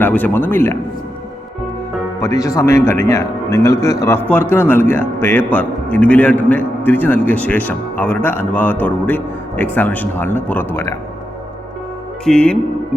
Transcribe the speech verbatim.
ആവശ്യമൊന്നുമില്ല. പരീക്ഷ സമയം കഴിഞ്ഞാൽ നിങ്ങൾക്ക് റഫ് വർക്കിന് നൽകിയ പേപ്പർ ഇൻവിജിലേറ്ററിന് തിരിച്ചു നൽകിയ ശേഷം അവരുടെ അനുവാദത്തോടുകൂടി എക്സാമിനേഷൻ ഹാളിന് പുറത്തു വരാം. കീയും